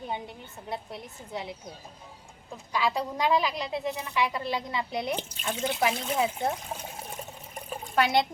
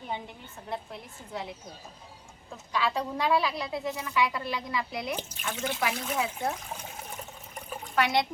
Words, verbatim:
हे अंडे मी सगळ्यात पहिले शिजवायला ठेवतो. तर आता उन्हाळा लागला त्याच्यानं काय करायला लागेल आपल्याला, अगोदर पाणी घ्यायचं, पाण्यात